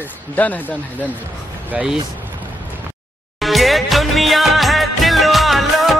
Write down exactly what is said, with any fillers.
Done है done है done है गाइस। ये दुनिया है दिल वालों